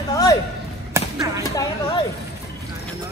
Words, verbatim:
ơi. Chạy ơi.